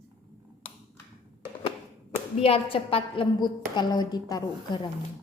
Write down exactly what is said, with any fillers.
biar cepat lembut kalau ditaruh garam.